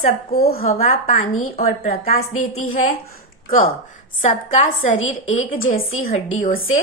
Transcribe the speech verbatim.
सबको हवा, पानी और प्रकाश देती है। क, सबका शरीर एक जैसी हड्डियों से